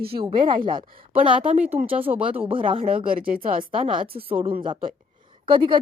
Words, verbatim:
पाठीशी उभे राहिलात, पण आता मी तुमच्यासोबत उभं राहणं गरजेचं असतानाच सोडून जातोय. कधी कधी